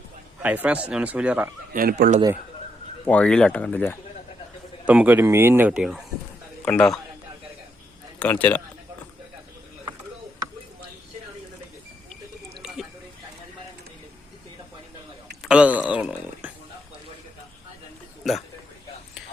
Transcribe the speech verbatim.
Hi friends, ഞാൻ സൂര്യറ. ഞാനിപ്പോൾ ഉള്ളത് പുഴയിലാട്ടോ, കണ്ടില്ലേ? ഇപ്പം നമുക്കൊരു മീനിനെ കിട്ടിയാണ്. കണ്ടോ? കാണിച്ചു തരാം. അത്